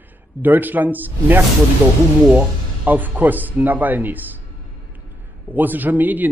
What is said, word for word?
Deutschlands merkwürdiger Humor auf Kosten Nawalnys. Russische Medien